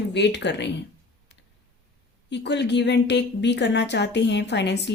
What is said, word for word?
wait कर रहे हैं, इक्वल गिव एंड टेक भी करना चाहते हैं, फाइनेंशियली